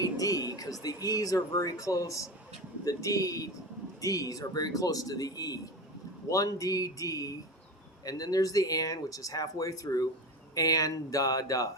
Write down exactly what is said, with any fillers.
D, because the E's are very close, the D, D's are very close to the E. one D, D, and then there's the and, which is halfway through, and da, da.